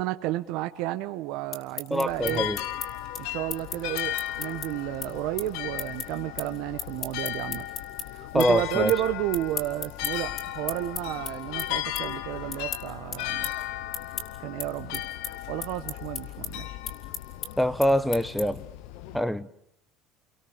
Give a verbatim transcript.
انا اتكلمت معاك يعني وعايزين بقى إيه ان شاء الله كده ايه ننزل قريب ونكمل كلامنا يعني في المواضيع دي عامه. خلاص تقول لي برضو اسمه ايه ده الحوار اللي انا اللي انا سالتك فيه قبل كده ده اللي هو بتاع كان ايه يا ربي ولا خلاص مش مهم مش مهم ماشي. طب خلاص ماشي يلا حبيبي.